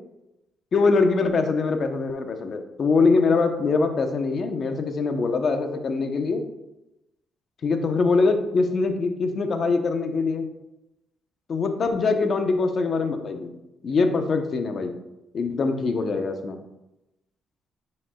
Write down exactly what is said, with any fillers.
कि वो लड़की मेरे पैसे दे, मेरे पैसे दे, मेरे पैसे दे। तो वो बोलेंगे मेरा पास मेरे पास पैसे नहीं है, मेरे से किसी ने बोला था ऐसे ऐसे करने के लिए। ठीक है, तो फिर बोलेगा किसने कि, किसने कहा ये करने के लिए। तो वो तब जाके डॉन डिकोस्टा के बारे में बताइए। ये परफेक्ट सीन है भाई, एकदम ठीक हो जाएगा इसमें।